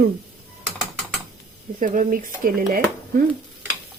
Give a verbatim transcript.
हे सगळं मिक्स केलेलं आहे.